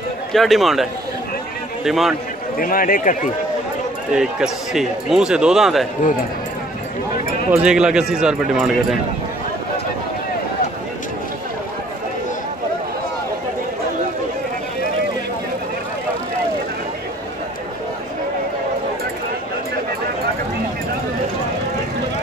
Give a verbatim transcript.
क्या डिमांड है? Demand demand एक अस्सी एक अस्सी मुँह से दो दांत है दो दांत और एक लाख अस्सी हज़ार रुपये डिमांड कर रहे हैं।